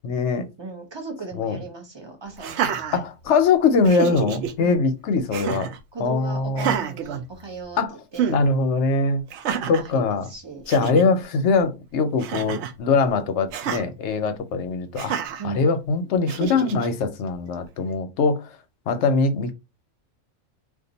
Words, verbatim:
ね。うん、家族でもやりますよ。朝起きて。あ、家族でもやるの？えー、びっくり、そんな。子供がおはよう、おはようって言って。なるほどね。そっか。じゃあ、あれは普段よくこう、ドラマとかね、映画とかで見ると、あ、あれは本当に普段の挨拶なんだと思うと、またみ、み、